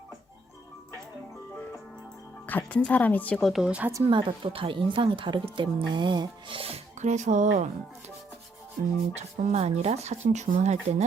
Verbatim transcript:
같은 사람이 찍어도 사진마다 또 다 인상이 다르기 때문에 그래서 음, 저뿐만 아니라 사진 주문할 때는